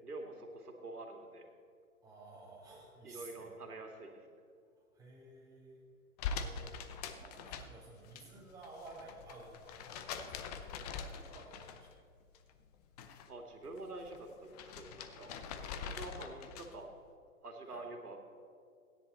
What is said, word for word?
量もそこそこあるので、あいろいろ食べやすいですね。へえ。水が合わないと合う。あ、自分は大丈夫だったんですけど、ちょっと味がよく